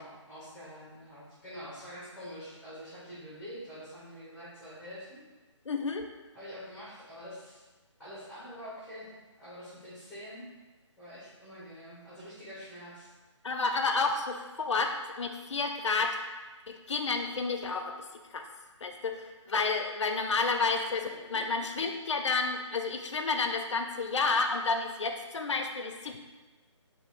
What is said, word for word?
ausgehalten hat. Genau, es war ganz komisch. Also ich habe die bewegt, weil das haben die mir gesagt, soll helfen. Mhm. Habe ich auch gemacht, aber das, alles andere war okay. Aber das mit den Zähnen war echt unangenehm. Also richtiger Schmerz. Aber, aber auch sofort mit vier Grad beginnen, finde ich auch ein bisschen krass, weißt du? Weil, weil normalerweise, also man, man schwimmt ja dann, also ich schwimme dann das ganze Jahr und dann ist jetzt zum Beispiel das siebte